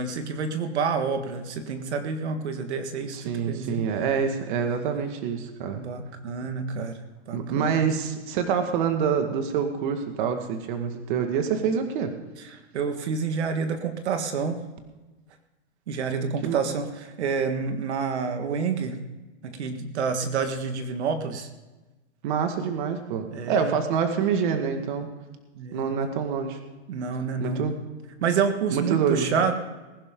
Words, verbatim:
isso aqui vai derrubar a obra. Você tem que saber ver uma coisa dessa, é isso? Sim, sim, é, é exatamente isso, cara. Bacana, cara. Bacana. Mas você tava falando do, do seu curso e tal, que você tinha muita teoria, você fez o quê? Eu fiz engenharia da computação. Engenharia da computação é, na U E N G, aqui da cidade de Divinópolis. Massa demais, pô. É, é eu faço na U F M G, né? Então é. Não, não é tão longe. Não, né? Muito... Mas é um curso muito, muito chato.